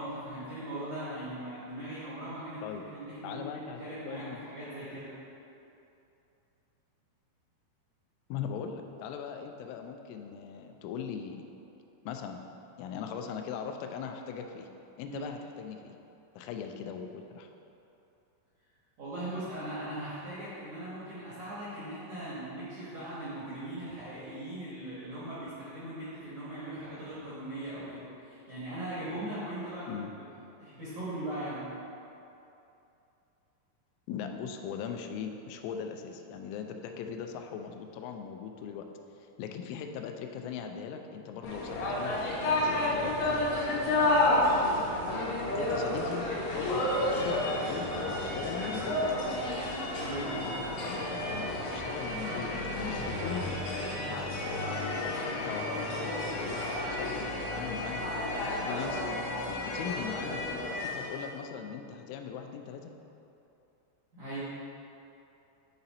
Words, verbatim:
فهمتني الموضوع ده، يعني دماغي عمرها ما كانت طيب ان احنا تعالى بقى ممكن انت نتكلم معاهم في فاهم. حاجات زي كده. ما انا بقول لك تعالى بقى انت بقى ممكن آه، تقول لي مثلا، يعني انا خلاص انا كده عرفتك انا هحتاجك في ايه، انت بقى هتحتاجني في ايه؟ تخيل كده واطرح. والله بص، انا انا هحتاجك ان انا ممكن اساعدك ان احنا نكشف بقى عن المجرمين الحقيقيين اللي اللي هم بيستخدموا النت في ان هم يعملوا حاجات غير قانونيه او كده. يعني انا هجيبهم لك وانت بقى امم ت- تحبسهم لي بقى يعني. لا بص، هو ده مش ايه، مش هو ده الاساسي، يعني ده انت بتحكي فيه ده صح ومظبوط طبعا وموجود طول الوقت، لكن في حته بقى تريكه تانية هديها لك، انت برضه لو سالتني زي ما قلت لك كده انت صديقي، وهتفهمني وتساعدني ازاي آه اشتغل من البيت ومش هتكون بالعكس، آه صعب في التعامل معاها. يعني مثلا مش بتمضي معاها طول الوقت كده وتقول لك مثلا ان انت هتعمل واحد اتنين تلاته؟ ايوه.